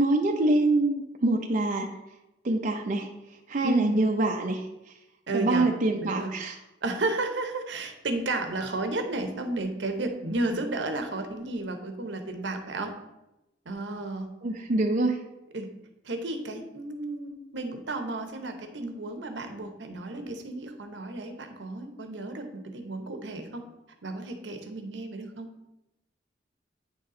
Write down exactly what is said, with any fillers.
Nói nhất lên một là tình cảm này, hai là Ừm. nhờ vả này, và Ờ, ba nhỉ? là tiền bạc. Ừm. Tình cảm là khó nhất này, xong đến cái việc nhờ giúp đỡ là khó thứ nhì và cuối cùng là tiền bạc, phải không? Ờ. Ừ, đúng rồi. Ừ, thế thì cái, ưm, mình cũng tò mò xem là cái tình huống mà bạn buộc phải nói lên cái suy nghĩ khó nói đấy, bạn có có nhớ được một cái tình huống cụ thể không? Và có thể kể cho mình nghe với được không?